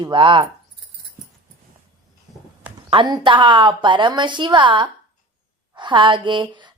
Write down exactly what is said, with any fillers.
ಶಿವ. ಅಂತಹ ಪರಮಶಿವ ಹಾಗೆ